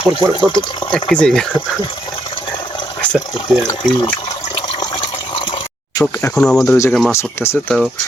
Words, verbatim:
por por por এক KG এখন আমাদের ওই জায়গায় মাছ উঠতেছে। তো